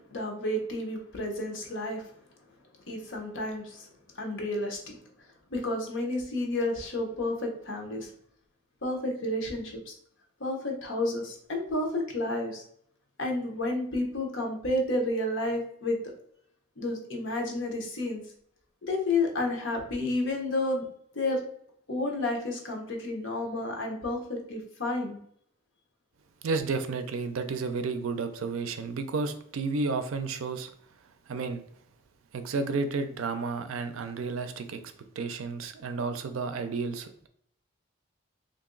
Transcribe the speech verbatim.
The way T V presents life is sometimes unrealistic because many serials show perfect families, perfect relationships, perfect houses, and perfect lives. And when people compare their real life with those imaginary scenes, they feel unhappy even though their own life is completely normal and perfectly fine. Yes, definitely. That is a very good observation because T V often shows, I mean, exaggerated drama and unrealistic expectations, and also the ideals